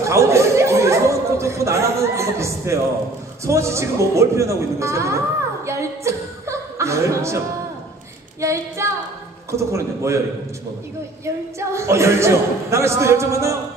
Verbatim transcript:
가운데 우리 소원 나라는 이거 비슷해요. 소원 씨 지금 뭐, 뭘 표현하고 있는 거예요? 아, 열정. 열정. 열정. 코토코는요? 뭐예요 이거? 이거 열정. 어 열정. 나라 씨도 열정 맞나요?